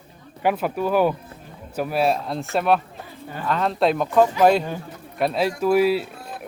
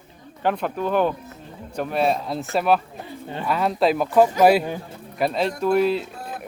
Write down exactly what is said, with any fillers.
kan phatu ho chome an sema a han tai ma khop mai kan ai tui